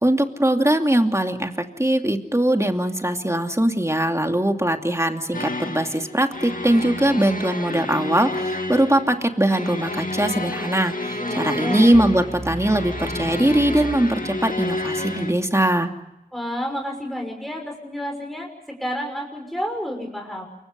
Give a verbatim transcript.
Untuk program yang paling efektif itu demonstrasi langsung sih ya, lalu pelatihan singkat berbasis praktik dan juga bantuan modal awal berupa paket bahan rumah kaca sederhana. Cara ini membuat petani lebih percaya diri dan mempercepat inovasi di desa. Wah, makasih banyak ya atas penjelasannya. Sekarang aku jauh lebih paham.